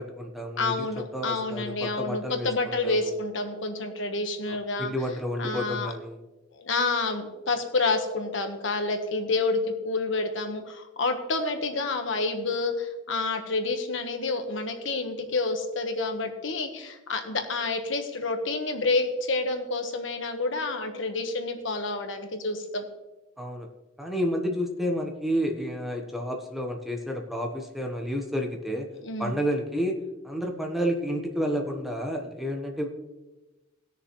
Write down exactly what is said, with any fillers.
కట్టుకుంటాము. ఇది అవును. చుట్టాలొస్తారు, అవునండి. కొత్త అవును. బట్టలు కొత్త బట్టలు వేసుకుంటాము. వేసుకుంటాము. కొంచెం ఆహ్, ట్రెడిషనల్‌గా పిండి వంటలు వండుకోవటం ఆహ్, గాని. ఆ! పసుపు రాసుకుంటాం కాళ్ళకి, దేవుడికి పూలు పెడతాము. ఆటోమేటిక్‌గా ఆ వైబ్, ఆ ట్రెడిషన్ అనేది ఒ మనకి ఇంటికి వస్తది కాబట్టి ఆహ్, ద ఆహ్, అట్‌లీస్ట్ రొటీన్‌ని బ్రేక్ చేయడం కోసమైనా గూడా ఆ ట్రెడిషన్‌ని ఫాలో అవ్వడానికి చూస్తాం. అవును. కానీ ఈ మధ్య చూస్తే మనకి ఆహ్, జాబ్స్‌లో మనం చేసేటప్పుడు ఆఫీస్‌లో ఏమన్నా లీవ్స్ దొరికితే హ్మ్. పండగలకి అందరూ పండగలకి ఇంటికి వెళ్ళకుండా ఏంటంటే